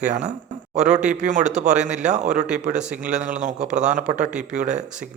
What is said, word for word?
ഒക്കെയാണ്. ഓരോ ടി പിയും എടുത്ത് പറയുന്നില്ല. ഓരോ ടി പിയുടെ സിഗ്നൽ നിങ്ങൾ നോക്കുക. പ്രധാനപ്പെട്ട ടി പിയുടെ സിഗ്നൽ